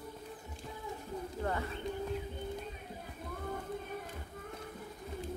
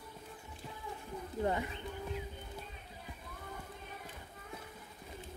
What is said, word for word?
di ba?